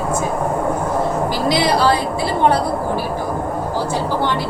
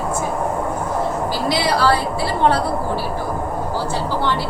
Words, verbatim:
പിന്നെ ഇതിൽ മുളക് കൂടി കേട്ടോ ചിലപ്പോൾ വാടി